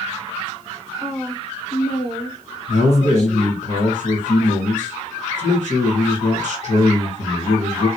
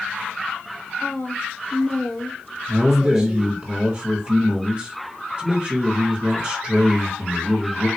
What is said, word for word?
Oh, no. One day you pause for a few moments to make sure that he is not straying from the river.